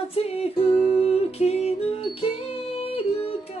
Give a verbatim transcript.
風吹き抜ける